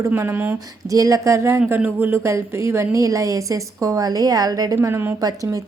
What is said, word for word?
ఇప్పుడు మనము జీలకర్ర ఇంకా నువ్వులు కలిపి ఇవన్నీ ఇలా వేసేసుకోవాలి. ఆల్రెడీ మనము పచ్చిమిర్చి